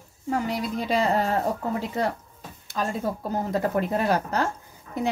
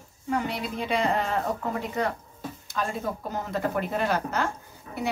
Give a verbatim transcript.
මම මේ විදිහට ඔක්කොම ටික ආලු ටික ඔක්කොම හොඳට පොඩි කරගත්තා.